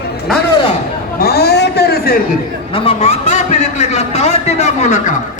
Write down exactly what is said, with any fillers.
ನಾನೂರ ಮಾತರು ಸೇರಿದ್ರು ನಮ್ಮ ಮಾತಾ ಪಿಲಿಕಲೆಗಳ ತಾಟಿನ ಮೂಲಕ